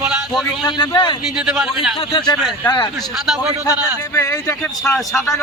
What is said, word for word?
পরীক্ষা দেবে, পরীক্ষা দেবে, সাদা ভোট তারা দেবে। এই দেখেন সাদা